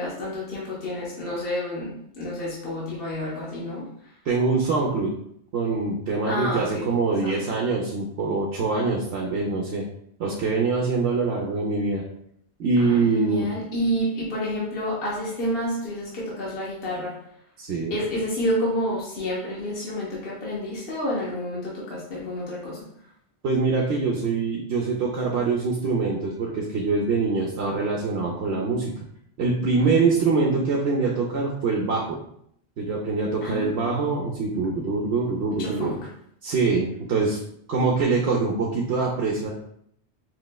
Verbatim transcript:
tanto tiempo tienes, no sé, un- no sé, Spotify o algo así, ¿no? Tengo un SoundCloud con temas desde Ah, hace ok, como diez SoundCloud. años, o ocho años tal vez, no sé, los que he venido haciendo a lo largo de mi vida. Ah, Y genial. Y, y por ejemplo, haces temas, tú dices que tocas la guitarra. sí, ¿Es, ese ha sido como siempre el instrumento que aprendiste o en algún momento tocaste alguna otra cosa? pues mira que yo soy, yo sé tocar varios instrumentos porque es que yo desde niño he estado relacionado con la música. El primer instrumento que aprendí a tocar fue el bajo. Entonces, yo aprendí a tocar el bajo, Ah, sí, du- du- du- du- du- mucho du- du. funk. Sí, entonces como que le cogí un poquito de aprecio